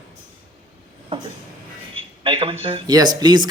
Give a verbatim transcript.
May I come in, sir? Yes, please.